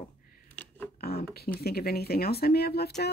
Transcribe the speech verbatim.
Um, can you think of anything else I may have left out?